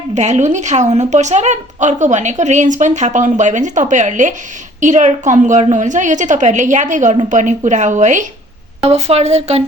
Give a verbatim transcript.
Value नि थाहा हुनुपर्छ र अर्को भनेको रेन्ज पनि थाहा पाउनु भयो भने चाहिँ तपाईहरुले एरर कम गर्नुहुन्छ। यो चाहिँ तपाईहरुले यादै गर्नुपर्ने कुरा हो है। अब फर्दर